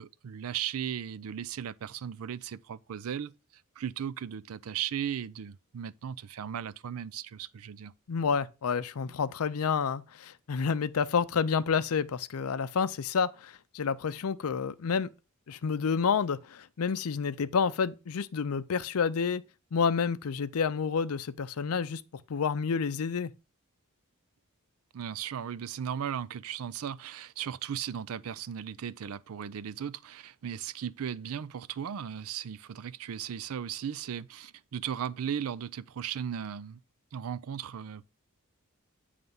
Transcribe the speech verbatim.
lâcher et de laisser la personne voler de ses propres ailes, plutôt que de t'attacher et de maintenant te faire mal à toi-même, si tu vois ce que je veux dire? Mouais, ouais, je comprends très bien, hein, la métaphore très bien placée parce qu'à la fin, c'est ça. J'ai l'impression que même je me demande, même si je n'étais pas en fait juste de me persuader moi-même que j'étais amoureux de ces personnes-là, juste pour pouvoir mieux les aider. Bien sûr, oui, beh, c'est normal, hein, que tu sentes ça, surtout si dans ta personnalité, tu es là pour aider les autres. Mais ce qui peut être bien pour toi, heu, c'est il faudrait que tu essayes ça aussi, c'est de te rappeler lors de tes prochaines, hem, rencontres, heu